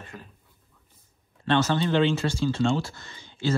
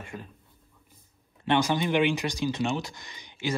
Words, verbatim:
Now, something very interesting to note is